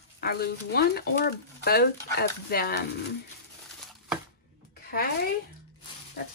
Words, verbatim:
I lose one or both of them. Okay, that's